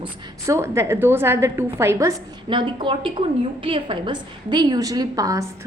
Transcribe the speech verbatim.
So the, those are the two fibers. Now the corticonuclear fibers, they usually pass through